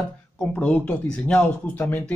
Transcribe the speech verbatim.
con productos diseñados justamente